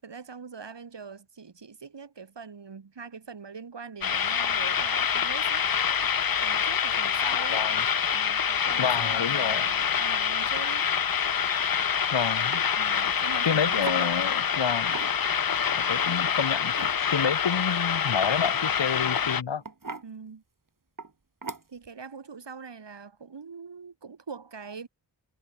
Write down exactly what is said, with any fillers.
Thật ra trong The Avengers chị chị thích nhất cái phần hai cái phần mà liên quan đến đánh nhau với cả Thanos ấy. Phần trước và phần sau ấy. Vâng, Ừ, cái phần vâng, sau đúng rồi. mà mình chết ấy. Vâng, Ừ, nhưng mà phim đấy ờ, vâng, tôi cũng công nhận phim đấy cũng mở lắm ạ, cái series phim đó. ừ. Thì cái đa vũ trụ sau này là cũng cũng thuộc cái